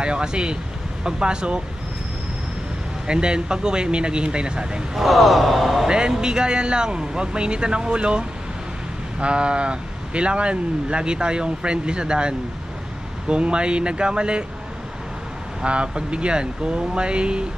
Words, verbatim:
tayo kasi pagpasok and then pag uwi may naghihintay na sa atin. Aww. Then bigayan lang, huwag mainitan ng ulo. uh, Kailangan lagi tayong friendly sa daan. Kung may nagkamali, uh, pagbigyan. Kung may